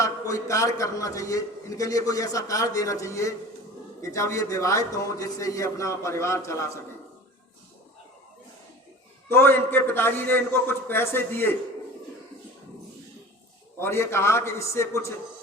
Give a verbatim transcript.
कोई कार्य करना चाहिए, इनके लिए कोई ऐसा कार्य देना चाहिए कि जब ये विवाहित हों जिससे ये अपना परिवार चला सके। तो इनके पिताजी ने इनको कुछ पैसे दिए और ये कहा कि इससे कुछ